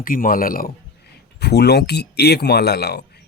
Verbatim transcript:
की माला लाओ, फूलों की एक माला लाओ।